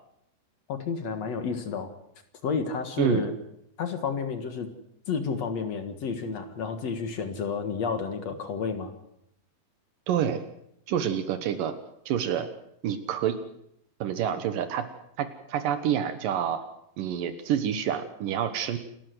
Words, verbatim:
哦，听起来蛮有意思的哦。所以它嗯，是它是方便面，就是自助方便面，你自己去拿，然后自己去选择你要的那个口味吗？对，就是一个这个，就是你可以怎么讲？就是他他他家店叫你自己选，你要吃。